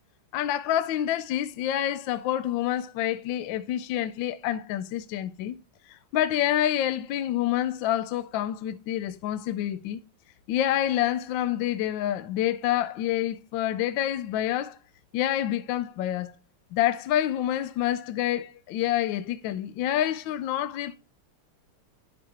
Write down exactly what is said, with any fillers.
And across industries, A I support humans quietly, efficiently, and consistently. But A I helping humans also comes with the responsibility. A I learns from the da- data. If uh, data is biased, A I becomes biased. That's why humans must guide A I ethically. A I should not re-